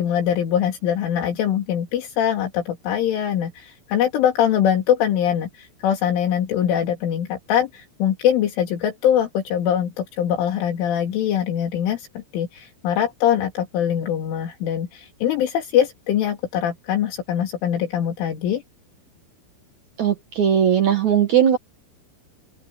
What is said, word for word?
Mulai dari buah yang sederhana aja mungkin pisang atau pepaya. Nah, karena itu bakal ngebantu kan ya. Nah, kalau seandainya nanti udah ada peningkatan, mungkin bisa juga tuh aku coba untuk coba olahraga lagi yang ringan-ringan seperti maraton atau keliling rumah. Dan ini bisa sih ya sepertinya aku terapkan masukan-masukan dari kamu tadi. Oke, nah mungkin